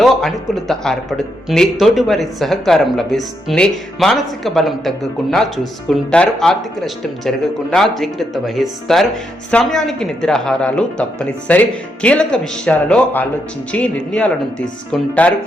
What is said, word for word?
అనుకూలత ఏర్పడుతుంది, తోటివారి సహకారం లభిస్తుంది, మానసిక బలం తగ్గకుండా చూసుకుంటారు, ఆర్థిక నష్టం జరగకుండా జాగ్రత్త వహిస్తారు, సమయానికి నిద్రాహారాలు తప్పనిసరి, కీలక విషయాలలో ఆలోచించి నిర్ణయాలను తీసుకుంటారు.